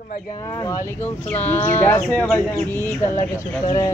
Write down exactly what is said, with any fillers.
भाईजान वालेकुम सलाम, कैसे हो भाईजान? ठीक, अल्लाह का शुक्र है।